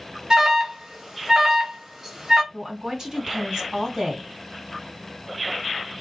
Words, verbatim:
So I'm going to do pennies all day.